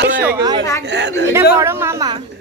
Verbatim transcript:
এটা বড় মামা।